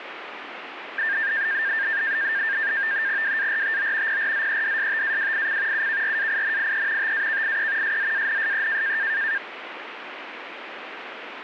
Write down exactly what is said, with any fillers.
(no speech)